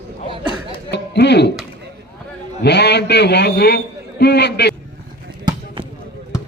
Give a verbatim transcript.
వా అంటే వాగు, కు అంటే